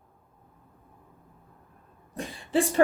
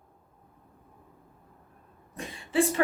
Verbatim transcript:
This